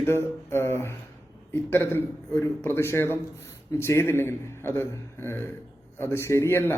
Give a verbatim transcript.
ഇത് ഇത്തരത്തിൽ ഒരു പ്രതിഷേധം ചെയ്തില്ലെങ്കിൽ അത് അത് ശരിയല്ല